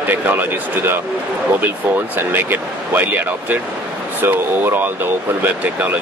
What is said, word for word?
technologies to the mobile phones and make it widely adopted. So overall, the open web technology